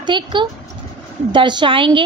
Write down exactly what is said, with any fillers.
अधिक दर्शाएंगे।